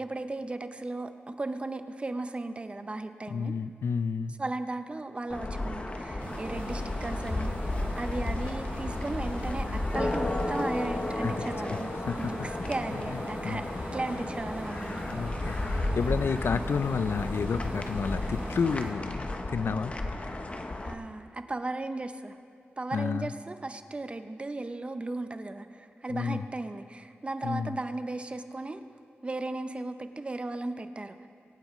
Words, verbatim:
ఎప్పుడైతే ఈ జెటెక్స్‌లో కొన్ని కొన్ని ఫేమస్ అయ్యుంటాయి గదా! బా హిట్ అయినయి. హ్మ్. హ్మ్. సో, అలాంటి దాంట్లో వాళ్ళవి వచ్చేవనమాట. ఈ రెడ్ స్టిక్కర్స్ అని అవి అవి తీసుకొని వెంటనే అట్టలకి మొత్తం అదే అంటించేవాళ్ళం. బుక్స్‌కి అది అట్లా అట్లే అంటించేవాళ్ళమనమాట. ఎప్పుడైనా ఈ కార్టూన్ వల్ల ఏదో ఒక కార్టూన్ వల్ల తిట్లు తిన్నావా? ఆ! ఆ పవర్ రేంజర్స్. పవర్ ఆ! Rangers first red, yellow, blue ఉంటది గదా! అది బా హ్మ్. హిట్ అయింది. దాని తర్వాత హ్మ్. దాన్ని బేస్ చేసుకొని వేరే నేమ్స్ ఏవో పెట్టి వేరే వాళ్ళని పెట్టారు.